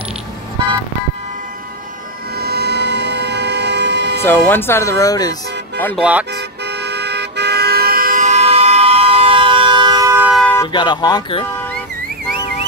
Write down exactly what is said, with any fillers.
So one side of the road is unblocked. We've got a honker.